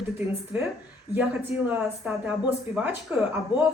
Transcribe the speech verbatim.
В дитинстві я хотіла стати або співачкою, або